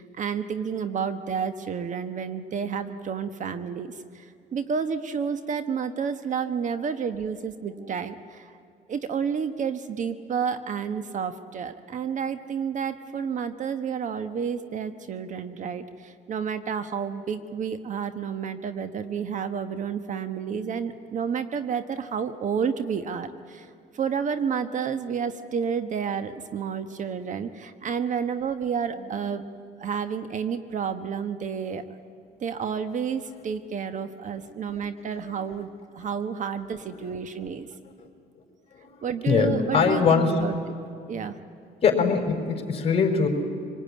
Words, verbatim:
and thinking about their children when they have grown families, because it shows that mother's love never reduces with time. It only gets deeper and softer. And I think that for mothers, we are always their children, right? No matter how big we are, no matter whether we have our own families, and no matter whether how old we are, for our mothers we are still their small children. And whenever we are uh, having any problem, they they always take care of us, no matter how how hard the situation is. What do Yeah, you what do I you think once, about it? Yeah. yeah, I mean, it's, it's really true.